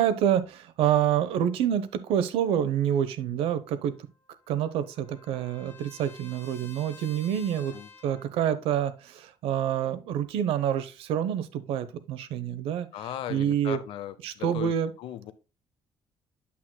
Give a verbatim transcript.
Это, а, рутина- это такое слово не очень, да, какой-то к коннотация такая отрицательная вроде, но тем не менее вот, э, какая-то, а, рутина, она же всё равно наступает в отношениях, да. А, И элементарно готовить чтобы еду, уб